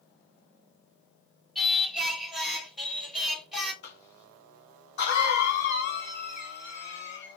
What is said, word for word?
(no speech)